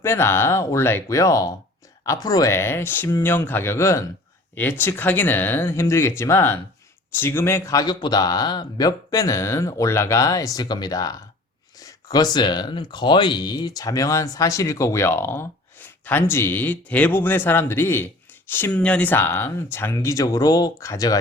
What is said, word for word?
꽤나 올라 있고요. 앞으로의 십 년 가격은 예측하기는 힘들겠지만 지금의 가격보다 몇 배는 올라가 있을 겁니다. 그것은 거의 자명한 사실일 거고요. 단지 대부분의 사람들이 십 년 이상 장기적으로 가져가지